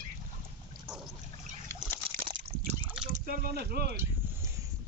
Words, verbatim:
Observa na noite.